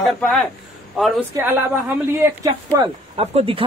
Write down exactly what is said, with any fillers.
कर पाए। और उसके अलावा हम लिए एक चप्पल आपको दिखा